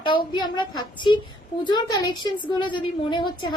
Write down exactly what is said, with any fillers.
নটা অব্দি আমরা থাকছি। পুজোর কালেকশনস গুলো যদি মনে হচ্ছে